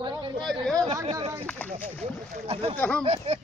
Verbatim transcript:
हम